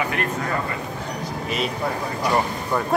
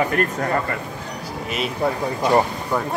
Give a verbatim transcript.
Feliz, né, cara? E... Pode, pode, pode.